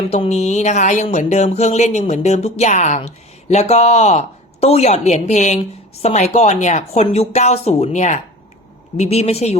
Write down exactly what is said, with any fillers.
ตรงนี้นะคะยังเหมือนเดิมเครื่องเล่นยังเหมือนเดิมทุกอย่างแล้วก็ตู้หยอดเหรียญเพลงสมัยก่อนเนี่ยคนยุคเก้าสิบเนี่ยบีบี้ไม่ใช่ยุค